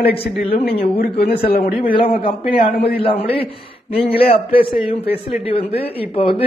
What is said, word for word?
எலக்ட்ரிசிட்டியிலும் நீங்க ஊருக்கு வந்து செல்ல முடியும். இதெல்லாம் உங்க கம்பெனி அனுமதி இல்லாமலே நீங்களே அப்ளை செய்யும் ஃபெசிலிட்டி வந்து இப்போ வந்து